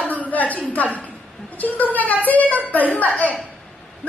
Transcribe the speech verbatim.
Cinta cinta cinta nya ngasih itu kelima eh